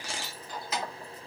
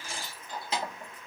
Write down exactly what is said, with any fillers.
(no speech)